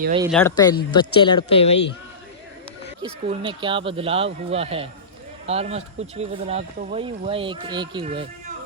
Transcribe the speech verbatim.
भाई लड़ पे बच्चे लड़ पे भाई कि स्कूल में क्या बदलाव हुआ है। ऑलमोस्ट कुछ भी बदलाव तो वही हुआ है, एक एक ही हुआ है।